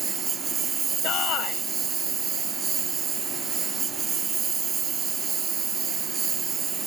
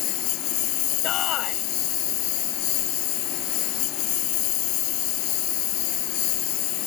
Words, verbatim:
Die!